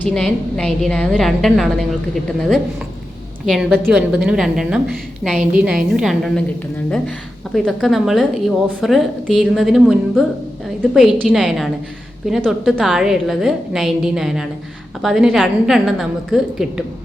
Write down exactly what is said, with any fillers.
Ninety nine ninety nine എന്ന് രണ്ടെണ്ണമാണ് നിങ്ങൾക്ക് കിട്ടുന്നത്. എൺപത്തി ഒൻപതിനും രണ്ടെണ്ണം, നയൻറ്റി നയനും രണ്ടെണ്ണം കിട്ടുന്നുണ്ട്. അപ്പോൾ ഇതൊക്കെ നമ്മൾ ഈ ഓഫർ തീരുന്നതിന് മുൻപ്, ഇതിപ്പോൾ എയ്റ്റി നയനാണ്, പിന്നെ തൊട്ട് താഴെയുള്ളത് നയൻറ്റി നയനാണ്. അപ്പോൾ അതിന് രണ്ടെണ്ണം നമുക്ക് കിട്ടും.